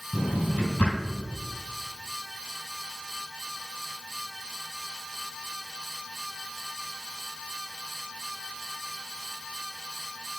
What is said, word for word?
(no speech)